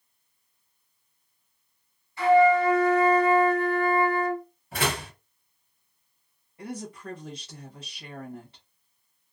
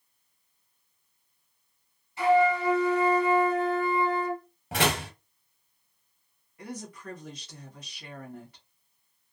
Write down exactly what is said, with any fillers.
It is a privilege to have a share in it.